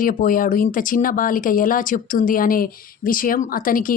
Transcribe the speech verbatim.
ఆశ్చర్యపోయాడు. ఇంత చిన్న బాలిక ఎలా చెప్తుంది అనే విషయం అతనికి